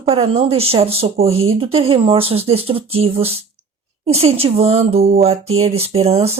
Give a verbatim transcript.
para não deixar o socorrido ter remorsos destrutivos, incentivando-o a ter esperança